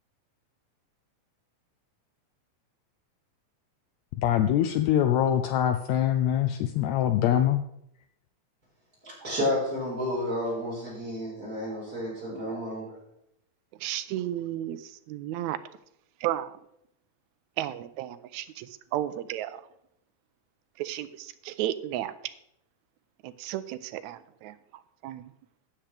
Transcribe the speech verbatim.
Badu should be a Roll Tide fan, man. She's from Alabama. Shout out to them Bulldogs once again, and I ain't gonna say it till no more. She's not from Alabama. She just over there. Because she was kidnapped and took into Alabama. Okay?